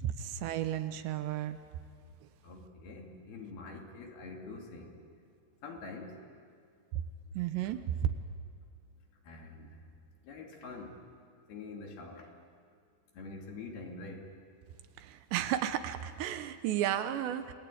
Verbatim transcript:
Silent shower. Okay, in my case, I do sing sometimes, Mm-hmm. and yeah, it's fun singing in the shower. I mean, it's a me time, right? Yeah.